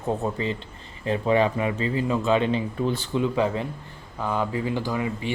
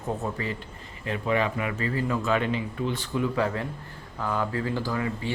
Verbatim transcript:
cocopeat, এরপরে আপনার বিভিন্ন গার্ডেনিং টুলসগুলো পাবেন, বিভিন্ন ধরনের বীজ